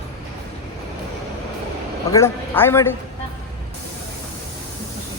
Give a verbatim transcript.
ಮಗಳ ಆಯ್ ಮಾಡಿ.